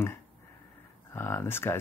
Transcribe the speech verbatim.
Uh, this guy's